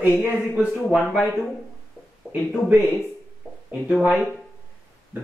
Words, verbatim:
area is equals to one by two into base into height.